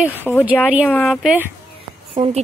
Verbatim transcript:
वो जा रही है वहाँ पे फोन की